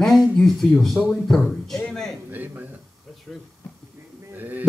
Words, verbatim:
Man, you feel so encouraged. Amen. Amen. That's true. Amen.